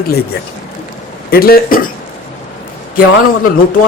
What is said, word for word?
લઈ ગયા. એટલે કહેવાનો મતલબ લૂંટવા